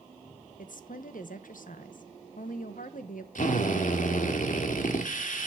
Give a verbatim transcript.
It's splendid as exercise, only you'll hardly be able to...